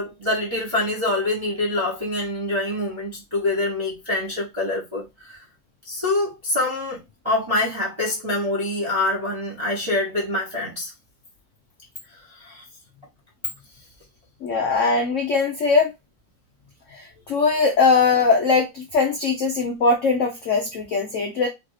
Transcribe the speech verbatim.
the little fun is always needed. Laughing and enjoying moments together make friendship colorful. So some of my happiest memory are one I shared with my friends. Yeah, and we can say true, uh, like friends teach us important of trust. We can say trust.